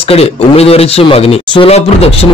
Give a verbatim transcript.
कडे उमेदवारीची मागणी. सोलापूर दक्षिण